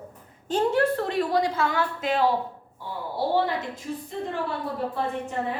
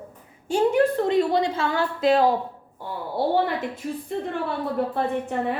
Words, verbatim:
인듀스 우리 이번에 방학 때 어, 어, 어원할 때 듀스 들어간 거 몇 가지 했잖아요.